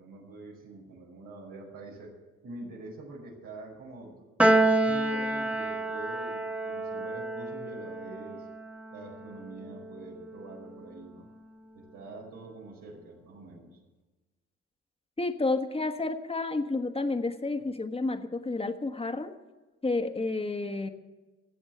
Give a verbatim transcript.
No puedo ir sin comerme una bandeja paisa. Y me interesa porque está como t- un lugar en el que puedo conocer varias cosas y a la vez la gastronomía poder probarla por ahí, ¿no? Está todo como cerca, más o menos. Sí, todo queda cerca, incluso también de este edificio emblemático que es la Alpujarra, que eh,